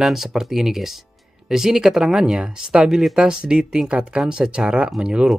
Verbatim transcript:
Dan seperti ini guys. Di sini keterangannya, stabilitas ditingkatkan secara menyeluruh.